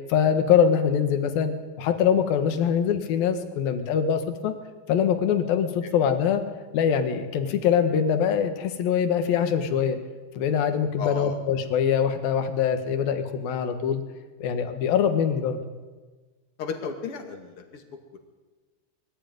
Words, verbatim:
فنقرر إن إحنا ننزل مثلًا، وحتى لو ما قررناش إن إحنا ننزل، في ناس كنا بنتقابل بقى صُدفة، فلمّا كنا بنتقابل صُدفة بعدها، لأ يعني كان في كلام بيننا بقى تحس اللي هو إيه بقى في عَشَم شوية، فبقينا عادي ممكن بقى نقعد آه. سوا شوية، واحدة، واحدة تلاقيه بدأ يخرج معايا على طول، يعني بيقرّب منّي برضه. طَب أنت قُلت لي على الفيسبوك وال